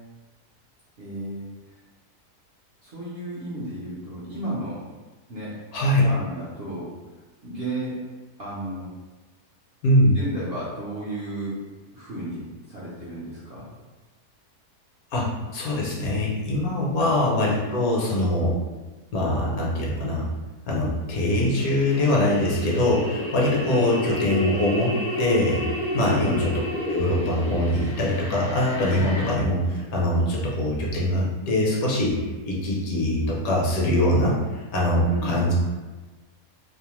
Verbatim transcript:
ええ、そういう意味で言うと、今のね、パはい。ターンだと、げあのうん。現代はどういう風にされてるんですか？あ、そうですね。今は割とその、まあ、なんていうのかな、あの、定住ではないですけど、割とこう拠点を持って、まあ、よちょっとこうヨーロッパの方に行ったりとか、ああと日本とかにも、あの、ちょっとこう拠点があって、少し行き来とかするような、あの、感じ